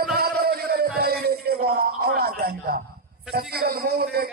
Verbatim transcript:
और आ जाएगा सच्ची गल मूंह